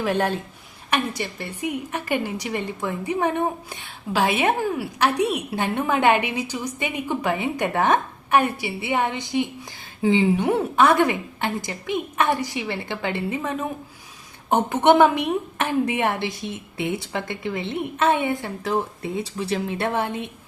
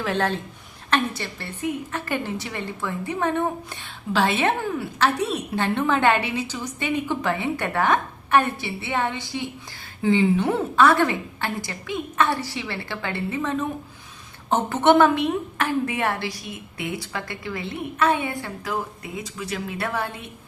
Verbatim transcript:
వెళ్ళాలి అని చెప్పేసి అక్కడి నుంచి వెళ్ళిపోయింది మను. భయం, అది నన్ను మా డాడీని చూస్తే నీకు భయం కదా అరిచింది ఆరుషి. నిన్ను ఆగవే అని చెప్పి ఆరుషి వెనక పడింది మను. ఒప్పుకో మమ్మీ అంది ఆరుషి. తేజ్ పక్కకి వెళ్ళి ఆయాసంతో తేజ్ భుజం మీద వాలి.